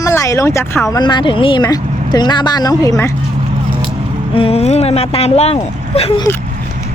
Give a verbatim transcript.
มันไหลลงจากเขามันมาถึงนี่ไหมถึงหน้าบ้านน้องพิมพ์ไหมอืมมันมาตามร่อง